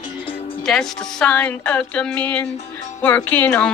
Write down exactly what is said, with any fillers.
That's the sign of the men working on